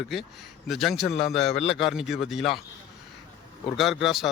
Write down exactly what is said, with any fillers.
இருக்குது. இந்த ஜங்ஷனில் அந்த வெள்ளை கார் நிற்கிது பார்த்தீங்களா, ஒரு கார் கிராஸ்